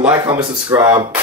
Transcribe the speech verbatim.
Like, comment, subscribe.